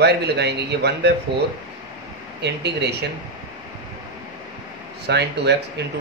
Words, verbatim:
Wire भी लगाएंगे। ये one by four integration sign to x into